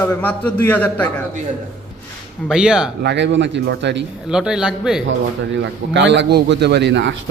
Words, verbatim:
হবে মাত্র দুই হাজার টাকা। দুই হাজার ভাইয়া লাগাইবো নাকি লটারি? লটারি লাগবে? হ্যাঁ লটারি লাগবে। কার লাগবে ও কইতে পারি না।